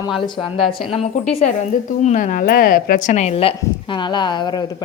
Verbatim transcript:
சமாளித்து வந்தாச்சு. நம்ம குட்டி சார் வந்து தூங்குனதுனால பிரச்சனை இல்லை, அதனால் அவரை இது